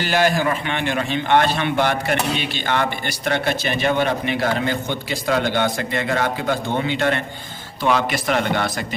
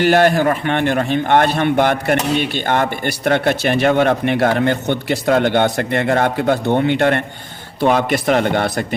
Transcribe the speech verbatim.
बिस्मिल्लाहिर्रहमानिर्रहीम। आज हम बात करेंगे कि आप इस तरह का चेंज ओवर अपने घर में ख़ुद किस तरह लगा सकते हैं। अगर आपके पास दो मीटर हैं तो आप किस तरह लगा सकते हैं।